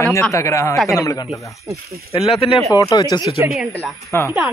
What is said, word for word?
മഞ്ഞത്തകര, എല്ലാത്തിന്റെയും ഫോട്ടോ വെച്ചിട്ടുണ്ട്.